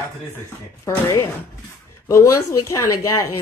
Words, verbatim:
To this extent. For real. But once we kind of got in